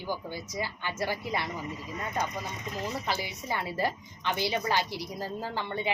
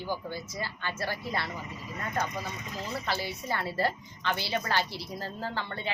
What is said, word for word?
ഒക്കെ വെച്ച് അജറക്കിലാണ് വന്നിരിക്കുന്നത് കേട്ടോ. അപ്പോൾ നമുക്ക് മൂന്ന് കളേഴ്സിലാണിത് അവൈലബിൾ ആക്കിയിരിക്കുന്നത്. ഇന്ന് നമ്മൾ